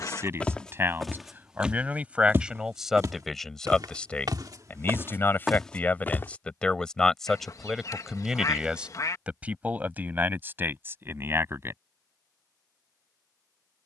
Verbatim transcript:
cities and towns are merely fractional subdivisions of the state, and these do not affect the evidence that there was not such a political community as the people of the United States in the aggregate.